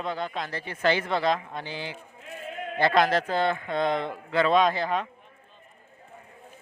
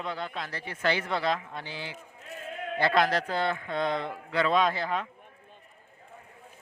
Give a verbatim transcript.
बघा कांद्याची साईज बघा आणि या कांद्याचं गरवा आहे हा